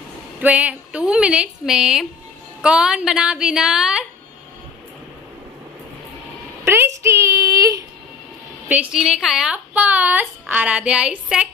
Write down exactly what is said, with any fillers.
Two minutes में कौन बना विनर? प्रिस्टी। प्रिस्टी ने खाया फर्स्ट, आराध्या आई सेकंड।